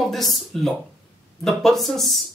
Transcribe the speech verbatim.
of this law, the persons